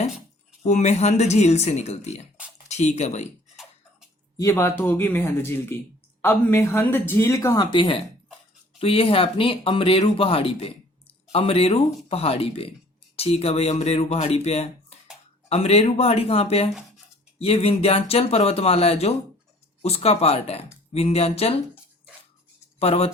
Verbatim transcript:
वो मेहंद झील से निकलती है। ठीक है भाई, ये बात तो होगी मेहंद झील की। अब मेहंद झील कहाँ पे है? तो ये है अपनी अमरेरू पहाड़ी पे, अमरेरू पहाड़ी पे। ठीक है भाई, अमरेरू पहाड़ी पे है। अमरेरू पहाड़ी कहाँ पे है? ये विंध्याचल पर्वतमाला है जो उसका पार्ट है, विंध्याचल पर्वत